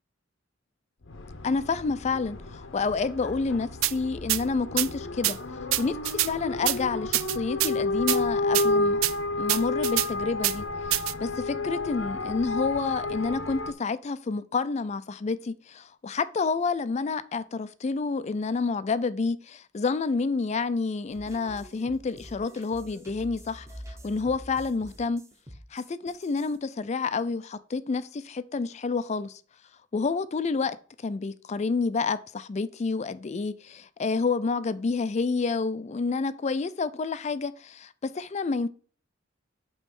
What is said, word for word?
أنا فاهمة فعلًا، وأوقات باقول لنفسي إن أنا ما كنتش كده، ونفسي فعلًا أرجع لشخصيتي القديمة قبل ما ما أمُر بالتجربة دي، بس فكرة إن إن هو إن أنا كنت ساعتها في مقارنة مع صاحبتي، وحتى هو لمّا أنا اعترفت له إن أنا معجبة بيه، ظنًا مني يعني إن أنا فهمت الإشارات اللي هو بيدّيهاني صح، وإن هو فعلًا مهتم، حسيت نفسي إن أنا متسرعة أوي، وحطيت نفسي في حتة مش حلوة خالص. وهو طول الوقت كان بيقارنّي بقى بصاحبتي وقد إيه آآ هو مُعجب بيها هي وإن أنا كويسة وكل حاجة، بس إحنا ما ين